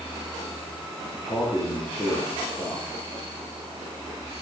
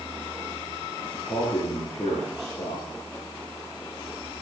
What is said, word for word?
All the insurance stopped.